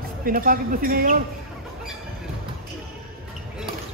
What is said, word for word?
Pinapakit na si Mayor.